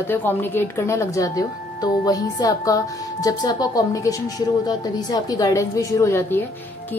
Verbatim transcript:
communicate करने लग जाते हो, तो वहीं से आपका जब से आपका कम्युनिकेशन शुरू होता है तभी से आपकी गाइडेंस भी शुरू हो जाती है कि